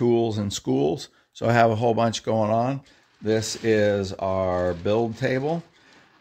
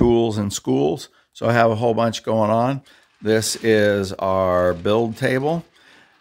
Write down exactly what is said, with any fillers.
tools and schools. So I have a whole bunch going on. This is our build table.